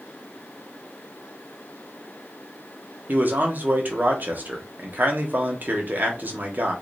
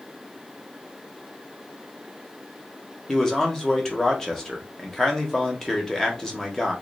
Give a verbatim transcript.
He was on his way to Rochester and kindly volunteered to act as my guide.